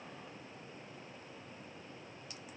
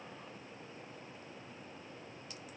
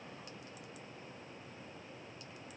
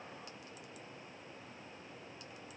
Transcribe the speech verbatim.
(no speech)